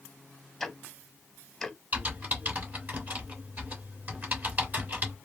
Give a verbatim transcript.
(no speech)